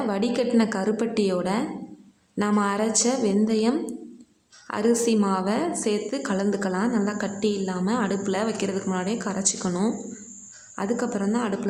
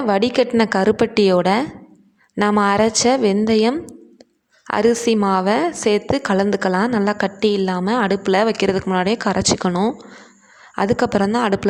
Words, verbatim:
வடிகட்டின கருப்பட்டியோட நாம் அரைச்ச வெந்தயம் அரிசி மாவை சேர்த்து கலந்துக்கலாம். நல்லா கட்டி இல்லாமல் அடுப்பில் வைக்கிறதுக்கு முன்னாடியே கரைச்சிக்கணும். அதுக்கப்புறம் தான் அடுப்பில்